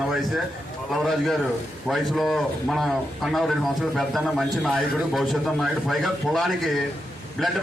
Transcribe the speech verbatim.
వయసే లవరాజు గారు వయసులో మన కన్నా రెండు సంవత్సరాలు పెద్దన్న మంచి నాయకుడు, భవిష్యత్తు నాయకుడు, పైగా కులానికి బ్లడ్